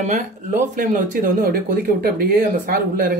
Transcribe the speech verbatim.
நம்ம லோ ஃப்ளேமில் வச்சு இதை வந்து அப்படியே கொதிக்க விட்டு அப்படியே அந்த சாறு உள்ளே இறங்க